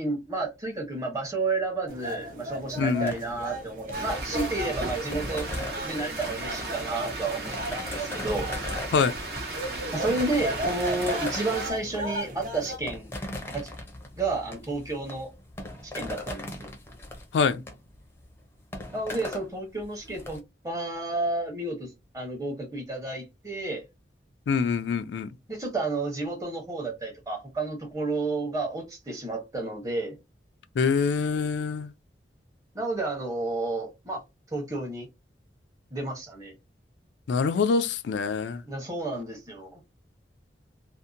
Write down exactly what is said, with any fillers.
まあとにかくまあ場所を選ばず、まあ、消防士になりたいなって思って、うん、まあ強いて言えばまあ地元でなれたら嬉しいかなとは思ったんですけど、はい、それでこの一番最初にあった試験があの東京の試験だったんですよ。はい。なのでその東京の試験突破見事あの合格いただいて、うんうんうんうん、でちょっとあの地元の方だったりとか他のところが落ちてしまったので、へー。なのであのまあ東京に出ましたね。なるほどっすね。なそうなんですよ。